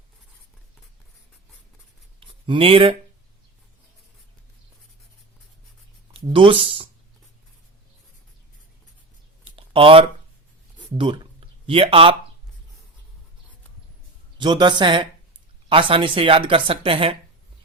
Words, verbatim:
nere, दुस और दुर, ये आप जो दस हैं आसानी से याद कर सकते हैं।